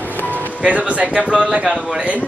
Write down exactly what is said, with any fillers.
Second ഫ്ലോറിലേക്കാണ് പോകണത്.